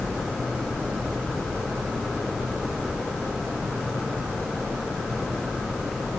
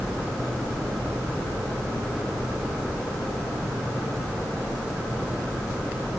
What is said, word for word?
(no speech)